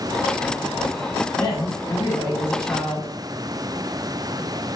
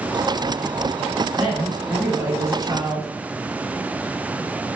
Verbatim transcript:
Then, I realized as a child